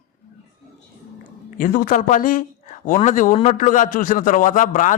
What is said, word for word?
ఎందుకు తలపాలి? ఉన్నది ఉన్నట్లుగా చూసిన తర్వాత భ్రాంతి